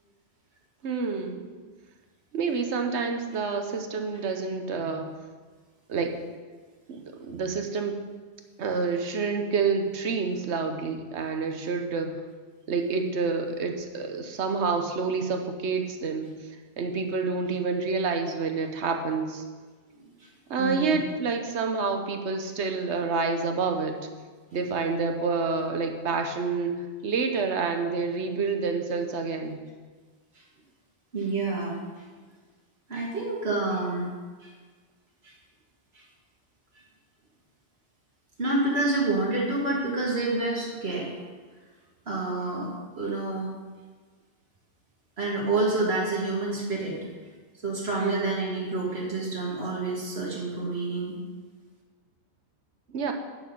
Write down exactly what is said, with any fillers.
Hmm. Maybe sometimes the system doesn't uh, like the system uh, shouldn't kill dreams loudly, and it should uh, like it uh, it's uh, somehow slowly suffocates them, and people don't even realize when it happens. Uh, yet, Hmm. like somehow people still uh, rise above it. They find their uh, like passion later, and they rebuild themselves again. Yeah, I think um, not because they wanted to, but because they were scared. Uh, you know, and also that's a human spirit. So stronger than Hmm. any broken system, always searching for meaning. Yeah.